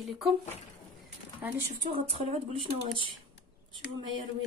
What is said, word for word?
لكم. هاني شفتوا غتدخلوا عاد تقولوا شنو هو هادشي. شوفوا معايا روينه